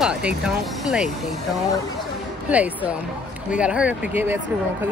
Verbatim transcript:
They don't play. They don't play. So we gotta hurry up and get back to the room.